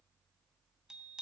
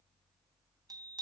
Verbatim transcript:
(no speech)